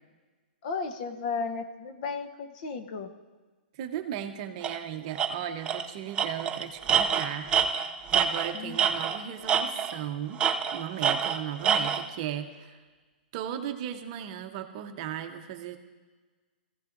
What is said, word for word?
Oi, Giovana, tudo bem contigo? Tudo bem também, amiga. Olha, eu tô te ligando para te contar que agora eu tenho uma nova resolução, uma meta, uma nova meta, que é todo dia de manhã eu vou acordar e vou fazer